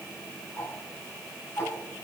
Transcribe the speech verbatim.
(no speech)